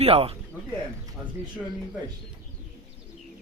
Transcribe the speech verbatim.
Biała. No wiem, a zmniejszyłem im wejście.